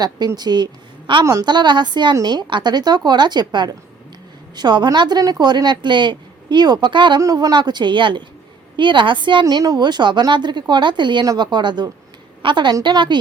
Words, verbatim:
రప్పించి ఆ ముంతల రహస్యాన్ని అతడితో కూడా చెప్పాడు. శోభనాద్రిని కోరినట్లే ఈ ఉపకారం నువ్వు నాకు చెయ్యాలి. ఈ రహస్యాన్ని నువ్వు శోభనాద్రికి కూడా తెలియనివ్వకూడదు. అతడంటే నాకు